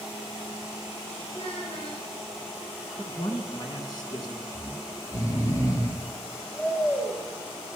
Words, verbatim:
One glass doesn't